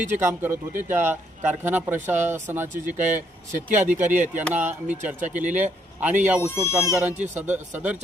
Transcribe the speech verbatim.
जे काम करत होते त्या कारखाना प्रशासनाचे जे काही शेतकी अधिकारी आहेत यांना मी चर्चा केलेली आहे आणि या ऊसतोड कामगारांची सद सदरच्या